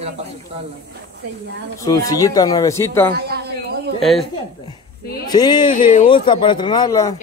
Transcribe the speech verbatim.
Su sillita nuevecita. Es, sí, sí, gusta para estrenarla.